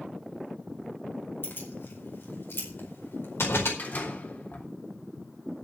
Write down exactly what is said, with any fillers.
(no speech)